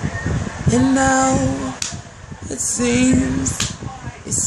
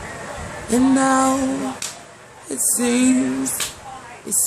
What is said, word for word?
And now it seems